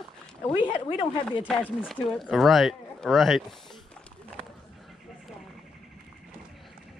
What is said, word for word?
We had, we don't have the attachments to it. So. Right, right.